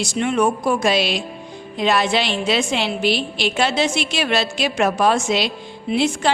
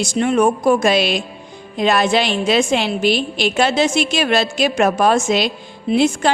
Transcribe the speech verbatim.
विष्णु लोक को गए। राजा इंद्रसेन भी एकादशी के व्रत के प्रभाव से निष्कंटक